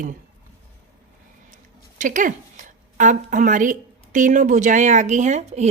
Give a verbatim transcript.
ठीक है। अब हमारी तीनों भुजाएं आ गई हैं।